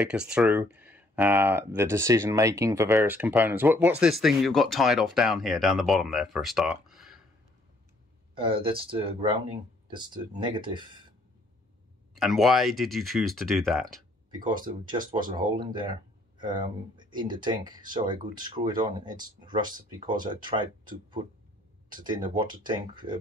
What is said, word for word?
take us through uh, the decision making for various components. What, what's this thing you've got tied off down here, down the bottom there for a start? Uh, that's the grounding, that's the negative. And why did you choose to do that? Because there just was a hole in there um, in the tank, so I could screw it on. It's rusted because I tried to put it in the water tank uh,